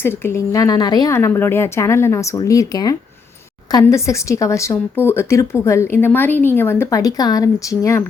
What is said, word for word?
இருக்கு இல்லைங்களா, நான் நிறையா நம்மளுடைய சேனலில் நான் சொல்லியிருக்கேன். கந்த சஷ்டி கவசம், பூ திருப்புகழ் இந்த மாதிரி நீங்கள் வந்து படிக்க ஆரம்பிச்சிங்க